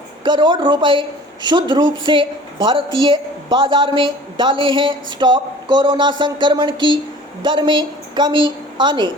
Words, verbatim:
करोड़ रुपए शुद्ध रूप से भारतीय बाजार में डाले हैं। स्टॉप कोरोना संक्रमण की दर में कमी आने